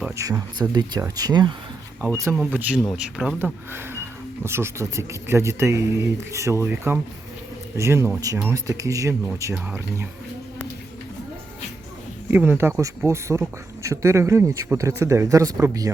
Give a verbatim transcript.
Бачу, це дитячі, а оце, мабуть, жіночі, правда? Ну що ж, це для дітей і чоловікам жіночі. Ось такі жіночі гарні. І вони також по сорок чотири гривні чи по тридцять дев'ять. Зараз проб'ємо.